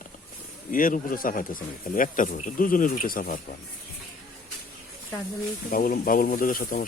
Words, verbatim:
এর উপরে চাপাইতেছে না, খালি একটা রুট, দুজনের রুটে চাপার পান। বাবুল বাবুল মধ্যে সাথে আমার